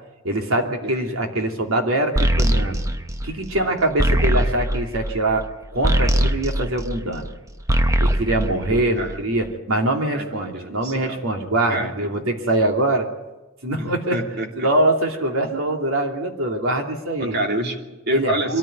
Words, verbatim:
Ele sabe que aquele, aquele soldado era kryptoniano. O que, que tinha na cabeça dele achar que se atirar contra aquilo ia fazer algum dano? Ele queria morrer, não queria, mas não me responde, não me responde, guarda, eu vou ter que sair agora, senão, senão nossas conversas vão durar a vida toda, guarda isso aí. Cara, eu, eu, olha,